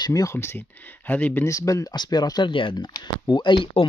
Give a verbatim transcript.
خمسمية وخمسين. هذه بالنسبة للأسبيراتور اللي عندنا. وأي أم